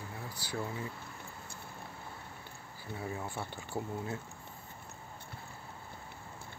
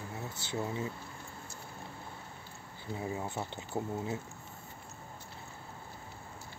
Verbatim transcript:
azioni che noi abbiamo fatto al comune